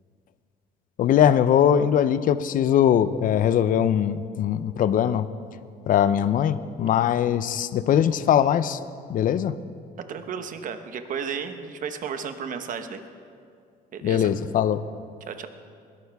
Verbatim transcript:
Ô, Guilherme, eu vou indo ali que eu preciso é, resolver um, um- um problema para minha mãe, mas depois a gente se fala mais, beleza? Tá tranquilo sim, cara. Qualquer coisa aí, a gente vai se conversando por mensagem daí. Beleza? Beleza, falou. Tchau, tchau.